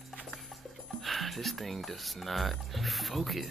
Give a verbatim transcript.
This thing does not focus.